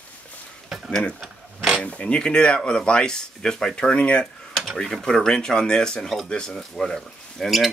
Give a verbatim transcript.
And then it, and, and you can do that with a vise just by turning it, or you can put a wrench on this and hold this and whatever. And then